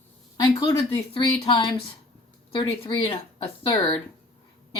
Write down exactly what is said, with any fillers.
I included the three times thirty-three and a third